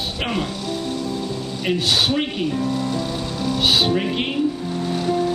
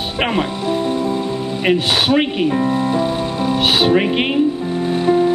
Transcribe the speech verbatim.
stomach and shrinking, shrinking,